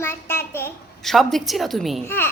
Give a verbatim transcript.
সব দেখছি না তুমি? হ্যাঁ।